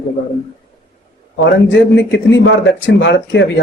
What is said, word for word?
के बारे में। औरंगजेब ने कितनी बार दक्षिण भारत के अभियान